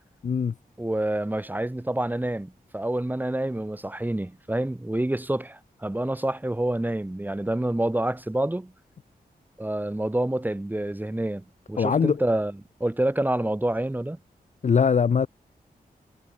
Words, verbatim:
امم ومش عايزني طبعا انام، فاول ما انا نايم يقوم يصحيني، فاهم؟ ويجي الصبح هبقى انا صاحي وهو نايم، يعني دايما الموضوع عكس بعضه. فالموضوع متعب ذهنيا. هو وشفت عنده. انت، قلت لك انا على موضوع عينه ده. لا لا، ما